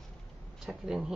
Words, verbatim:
tuck it in here.